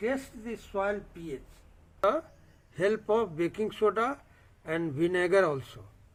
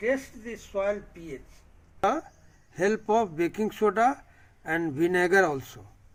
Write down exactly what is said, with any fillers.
test the soil pH. The help of baking soda and vinegar also.